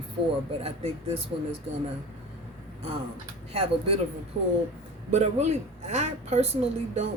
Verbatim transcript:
before, but I think this one is gonna um, have a bit of a pull. But I really, I personally don't